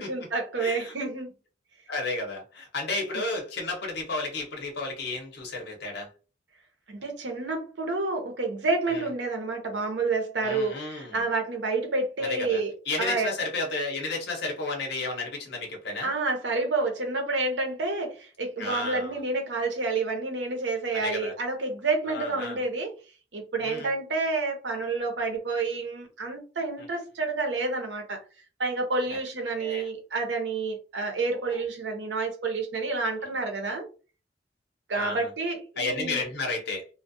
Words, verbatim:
తక్కువే. అదే గదా! అంటే ఇప్పుడు చిన్నప్పుడు దీపావళికి, ఇప్పుడు దీపావళికి ఏం చూసారు మీరు తేడా? అంటే చిన్నప్పుడు ఒక ఎక్సైట్‌మెంట్ హ్మ్. ఉండేదనమాట. బాంబులు తెస్తారు. హ్మ్. హ్మ్. ఆహ్, వాటిని బయట పెట్టి అదే కదా! ఎన్ని ఆహ్, తెచ్చినా సరిపోతాయా? ఎన్ని తెచ్చినా సరిపోవనేది ఏమన్నా అనిపించిందా మీకెప్పుడైనా? ఆ! సరిపోవు. చిన్నప్పుడేంటంటే ఇక్ బాంబులన్నీ ఆ! నేనే కాల్చేయాలి. ఇవన్నీ నేనే అదే చేసేయాలి. గదా! అదొక ఆ! ఎక్సైట్‌మెంట్‌గా ఆ! ఉండేది. హ్మ్. ఇప్పుడేంటంటే పనుల్లో పడిపోయి హ్మ్, అంత హ్మ్. ఇంట్రెస్టెడ్‌గా లేదనమాట. పైగా పొల్యూషన్ అని, ఓకే. అదని ఆహ్, ఎయిర్ పొల్యూషన్ అని, నాయిస్ పొల్యూషన్ అని ఇలా అంటున్నారు గదా! ఆ! కాబట్టి అయన్నీ హ్మ్. మీరింటున్నారయితే.